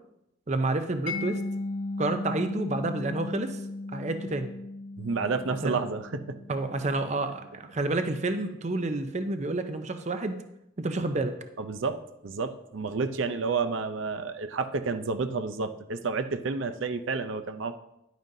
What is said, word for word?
ولما عرفت البلوت تويست قررت اعيده بعدها بز- يعني هو خلص عيدته تاني بعدها في نفس عشان اللحظه. أو عشان هو اه خلي بالك الفيلم طول الفيلم بيقول لك ان هم شخص واحد، انت مش واخد بالك. اه بالظبط بالظبط، ما غلطش يعني، اللي هو ما, ما الحبكه كانت ظابطها بالظبط، بحيث لو عدت الفيلم هتلاقي فعلا هو كان معاهم.